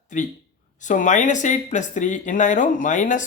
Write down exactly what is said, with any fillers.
Three. So minus eight plus three என்ன ஆயிரும்? Minus